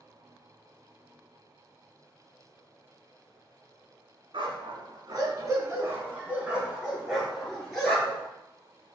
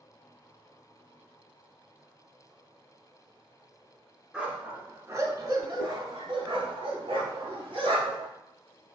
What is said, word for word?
(no speech)